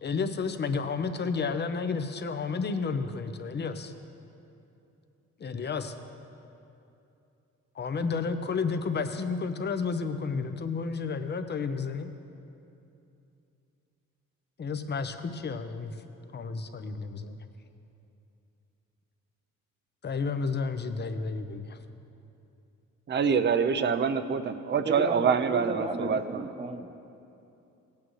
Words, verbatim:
الیاس داداش مگه حامد تو رو گردن نگرفته؟ چرا حامد ایگنور میکنی تو الیاس؟ الیاس حامد داره کل دکو بسیج میکنه تو رو از بازی بکنه میره، تو برو میشه غریبه رو تارگت میزنی. الیاس مشکوکی ها، حامد تارگت نمیزنی. غریبه هم بذارم میشه دری دری بگم. نه دیگه غریبه شهروند خودم. آقا چای آقا امیر بعد من صحبت کنم.